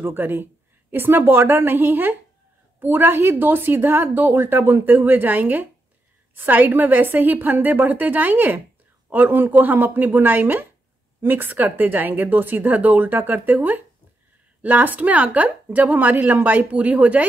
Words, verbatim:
शुरू करी। इसमें बॉर्डर नहीं है, पूरा ही दो सीधा दो उल्टा बुनते हुए जाएंगे। साइड में वैसे ही फंदे बढ़ते जाएंगे और उनको हम अपनी बुनाई में मिक्स करते जाएंगे, दो सीधा दो उल्टा करते हुए। लास्ट में आकर जब हमारी लंबाई पूरी हो जाए